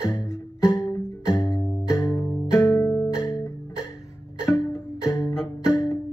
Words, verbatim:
(no speech)